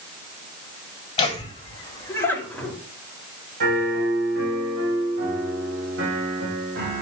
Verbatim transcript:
(no speech)